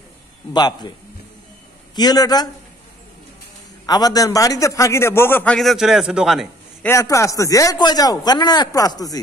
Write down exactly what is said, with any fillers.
বাপরে, কি হলো এটা? আবার দেন বাড়িতে ফাঁকি দেয়, বউকে ফাঁকি দিয়ে চলে আসছে দোকানে। এ একটু আসতেছি, এ কই যাও? কেন না একটু আসতেছি।